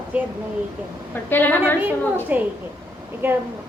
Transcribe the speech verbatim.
છે જ નહીં કે પણ પેલા માણસો છે કે કે